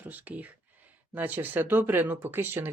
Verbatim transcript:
трошки їх, наче все добре, ну поки що не